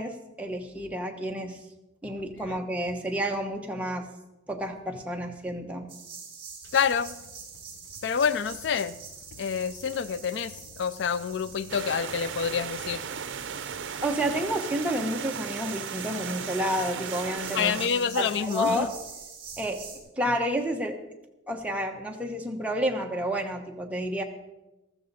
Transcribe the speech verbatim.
es elegir a quienes, como que sería algo mucho más, pocas personas, siento. Claro, pero bueno, no sé, eh, siento que tenés, o sea, un grupito que, al que le podrías decir. O sea, tengo, siento que muchos amigos distintos de mucho lado, tipo, obviamente. Ay, a mí me pasa lo mismo. Eh, claro, y ese es el, o sea, no sé si es un problema, pero bueno, tipo, te diría,